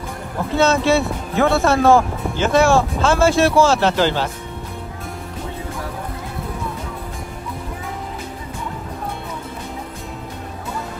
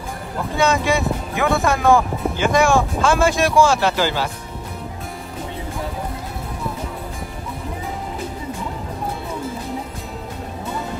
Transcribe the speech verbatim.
沖縄県地元産の野菜を販売しているコーナーとなっております。